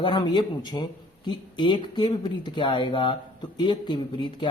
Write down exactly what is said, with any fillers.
अगर हम ये पूछें कि एक के विपरीत क्या आएगा, तो एक के विपरीत क्या